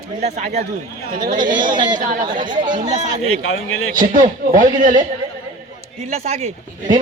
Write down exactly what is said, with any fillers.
Sidhu ball किती झाले? तीनला सागे.